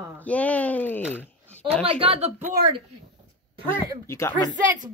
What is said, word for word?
Yay! Oh my god, the board per you got presents